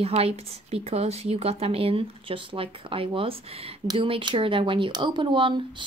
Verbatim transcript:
hyped because you got them in, just like I was. Do make sure that when you open one,